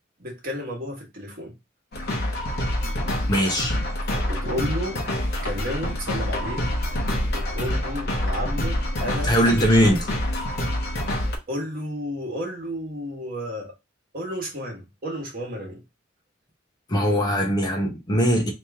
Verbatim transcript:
بتكلم ابوها في التليفون ماشي، وتقول له كلمه صلى عليه، قول له يا عمو انا هيقول انت مين؟ قول له قول له قول له مش مهم، قول له مش مهم انا مين. ما هو يعني مالي